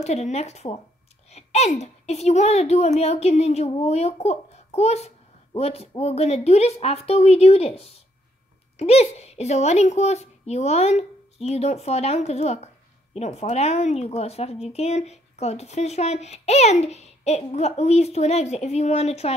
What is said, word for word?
to the next floor. And if you want to do American Ninja Warrior co course, what we're gonna do this after we do this. This is a running course. You run, you don't fall down, because look, you don't fall down, you go as fast as you can, you go to the finish line, and it leads to an exit if you want to try